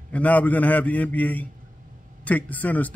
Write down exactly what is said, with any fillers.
And now we're going to have the N B A take the center stage.